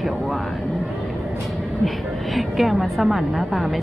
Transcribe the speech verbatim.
เขียวหวานแกงมัสมั่นหน้าตาไม่